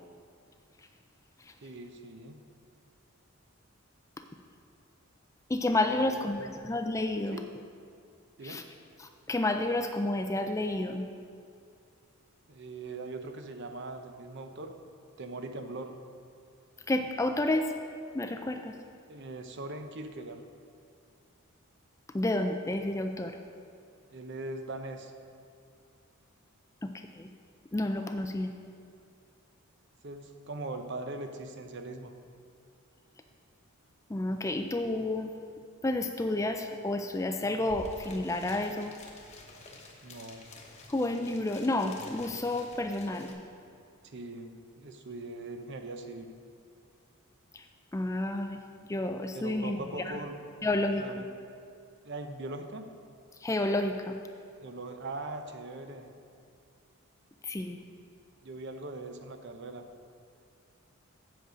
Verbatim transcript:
Sí, sí. ¿Y qué más libros como esos has leído? ¿Sí? ¿Qué más libros como ese has leído? Eh, hay otro que se llama, del mismo autor, Temor y Temblor. ¿Qué autor es? ¿Me recuerdas? Eh, Soren Kierkegaard. ¿De dónde es ese autor? Él es danés. Ok, no lo conocía. Es como el padre del existencialismo. Ok, ¿y tú pues estudias o estudiaste algo similar a eso? No. Buen libro, no, gusto personal. Sí, estudié ingeniería civil. Ah, yo estudié ingeniería geológica. ¿Ah, biológica? Geológica. Geológica. Ah, chévere. Sí. Yo vi algo de eso en la carrera.